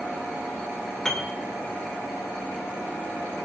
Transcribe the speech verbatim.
(no speech)